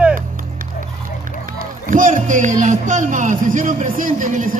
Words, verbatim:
Fuerte, las palmas se hicieron presentes en el escenario.